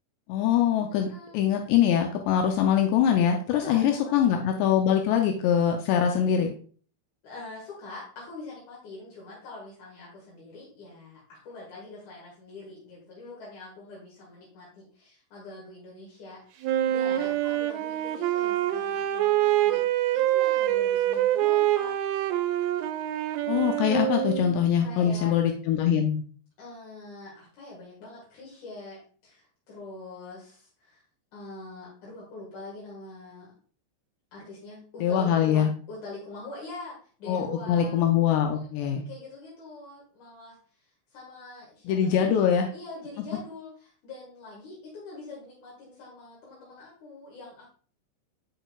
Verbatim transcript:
Oh, keg inget ini ya, kepengaruh sama lingkungan ya? Terus Betul akhirnya suka nggak? betul. Atau balik lagi ke selera sendiri? Eee, suka, aku bisa nikmatin, cuman kalau misalnya aku sendiri, ya aku balik lagi ke selera sendiri gitu. Tapi bukannya aku nggak bisa menikmati lagu-lagu Indonesia. Dan lagu-lagu Indonesia yang sekarang aku nikmati, itu malah lagu-lagu sembilan puluhan, Kak. Oh, kayak apa tuh contohnya? Kalau misalnya Kayak, boleh dicontohin. eee, apa ya, banyak banget, Chrisye, terus, eee, aduh aku lupa lagi nama artisnya, Utha Dewa kali Likuma ya? Utha Likumahua, iya, Oh, Utha Dewa, Likumahua, mhm, oke. kayak gitu-gitu. Malah sama Jadi siapa sih, jadul ya? iya, jadi jadul, dan lagi itu nggak bisa dinikmatin sama teman-teman aku yang ak